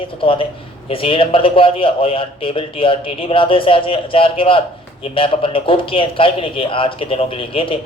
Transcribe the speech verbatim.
तो तुम्हारे ये सी नंबर देखो आ गया और यहाँ table T R T D बना दो इसे आज चार के बाद। ये मैप अपन ने कोड किए हैं, काय के लिए किए, आज के दिनों के लिए किए थे।